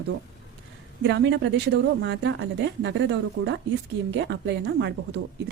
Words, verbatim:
ಗ್ರಾಮೀಣ ಪ್ರದೇಶದವರು ಮಾತ್ರ ಅಲ್ಲದೆ ನಗರದವರು ಕೂಡ ಈ ಸ್ಕೀಮ್ಗೆ ಅಪ್ಲೈಯನ್ನು ಮಾಡಬಹುದು.